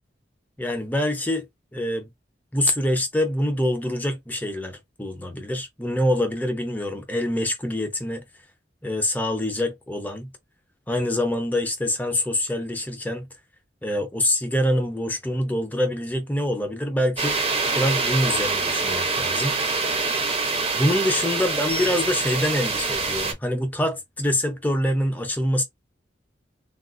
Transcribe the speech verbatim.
Yani belki e, bu süreçte bunu dolduracak bir şeyler bulunabilir. Bu ne olabilir bilmiyorum. El meşguliyetini e, sağlayacak olan. Aynı zamanda işte sen sosyalleşirken e, o sigaranın boşluğunu doldurabilecek ne olabilir? Belki biraz bunun üzerine düşünmek lazım. Bunun dışında ben biraz da şeyden endişe ediyorum. Hani bu tat reseptörlerinin açılması